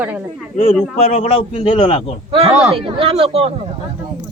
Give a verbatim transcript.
ଏ ରୂପା ରଗଡ଼ା ପିନ୍ଧେଇଲ ନା କଣ?